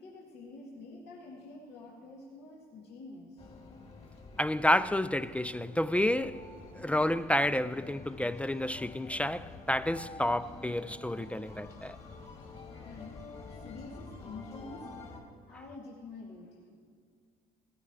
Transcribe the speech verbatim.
Take it seriously, that entire plot twist was genius. I mean, that shows dedication. Like the way Rowling tied everything together in the Shrieking Shack, that is top tier storytelling right there. And Sirius's entrance, I legitimately loved him.